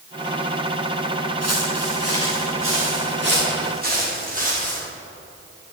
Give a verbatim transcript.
(no speech)